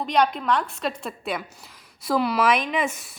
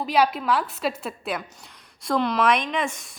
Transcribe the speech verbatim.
वो भी आपके मार्क्स कट सकते हैं। So minus